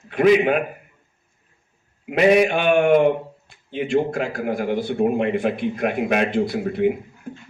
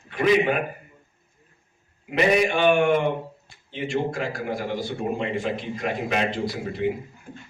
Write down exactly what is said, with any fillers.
Great, man. मैं uh, ये joke crack करना चाहता था, so don't mind if I keep cracking bad jokes in between.